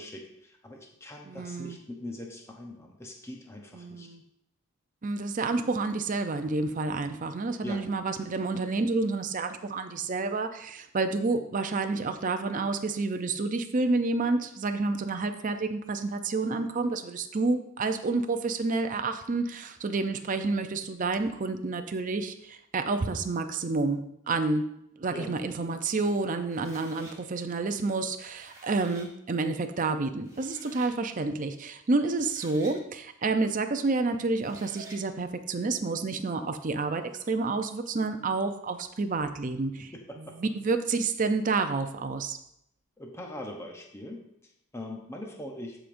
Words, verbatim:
schick. Aber ich kann das mhm. nicht mit mir selbst vereinbaren. Es geht einfach mhm. nicht. Das ist der Anspruch an dich selber in dem Fall einfach. Ne? Das hat ja nicht mal was mit dem Unternehmen zu tun, sondern das ist der Anspruch an dich selber, weil du wahrscheinlich auch davon ausgehst, wie würdest du dich fühlen, wenn jemand, sage ich mal, mit so einer halbfertigen Präsentation ankommt. Das würdest du als unprofessionell erachten. So dementsprechend möchtest du deinen Kunden natürlich äh, auch das Maximum an, sage ich mal, Information, an, an, an Professionalismus Ähm, im Endeffekt darbieten. Das ist total verständlich. Nun ist es so, ähm, jetzt sagst du ja natürlich auch, dass sich dieser Perfektionismus nicht nur auf die Arbeit extrem auswirkt, sondern auch aufs Privatleben. Wie wirkt sich es denn darauf aus? Paradebeispiel. Ähm, meine Frau und ich